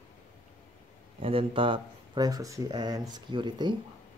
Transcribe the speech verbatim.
and then tap privacy and security.